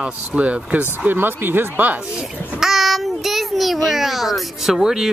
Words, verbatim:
Mouse live? Because it must be his bus. Um, Disney World. So where do you